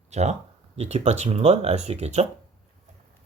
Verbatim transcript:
자, 이 뒷받침인 걸 알 수 있겠죠?